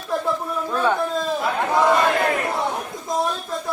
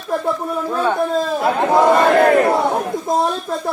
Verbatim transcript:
పెద్ద పులులను వెంటనే పట్టుకోవాలి పెద్ద